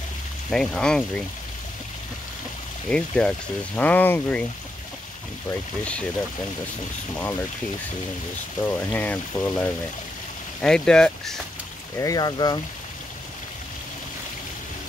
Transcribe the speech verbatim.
They hungry. These ducks is hungry. You break this shit up into some smaller pieces and just throw a handful of it. Hey ducks, there y'all go.